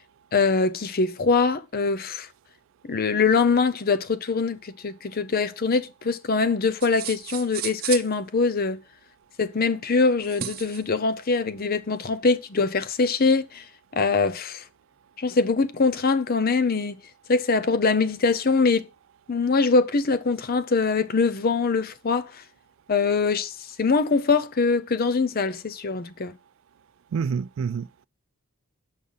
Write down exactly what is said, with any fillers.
heu, qu'il fait froid, heu, le le lendemain que tu dois te retourner que tu que tu dois y retourner, tu te poses quand même deux fois la question de: «Est-ce que je m'impose, heu, cette même purge, de de de rentrer avec des vêtements trempés que tu dois faire sécher?» heu, je pense c'est beaucoup de contraintes quand même et c'est vrai que ça apporte de la méditation, mais moi je vois plus la contrainte, heu, avec le vent, le froid, heu, j c'est moins confort que que dans une salle, c'est sûr en tout cas. Mmh mh. Mmh mh.